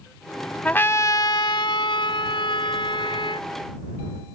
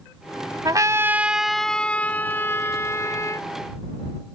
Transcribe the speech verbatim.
(no speech)